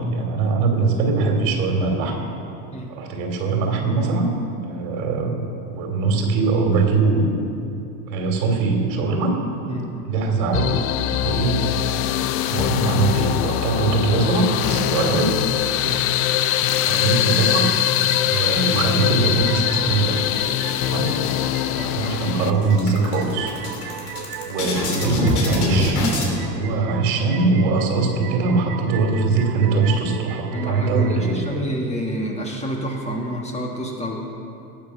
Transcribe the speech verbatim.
يعني انا انا بالنسبه لي بحب الشاورما اللحمه. رحت جايب شاورما لحمه مثلا، آه، ونص كيلو او ربع كيلو آه، صافي شاورما جاهز عليه، وقت ما عملت ايه وقطعت البصله وقلبت وخليت البطاطس خرجت من الزيت خالص، وجبت عيش وعيش شامي وقصقصته كده وحطيته برضه في الزيت، خليته عيش توست وحطيت عليه العيش توابل. الشامي العيش الشامي تحفة عموما، سواء توست أو